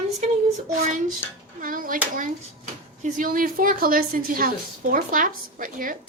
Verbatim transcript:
I'm just gonna use orange. I don't like orange. Because you only need four colors since you have four flaps right here.